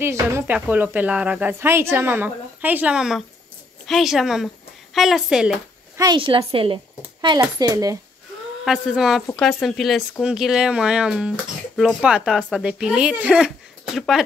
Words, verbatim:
Grijă, nu pe acolo, pe la aragaz. Hai aici la mama. Hai aici la mama. Hai aici la mama. Hai la sele. Hai aici la sele. Hai la sele. Astăzi m-am apucat să împilesc unghiile. Mai am lopata asta de pilit. Și după